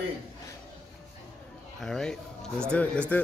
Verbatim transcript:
All right, let's do it. Let's do it.